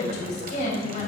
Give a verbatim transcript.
to the skin, you want